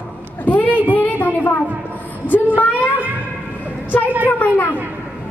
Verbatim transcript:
धेरै धेरै धन्यवाद। जुन माया चैत्र महिना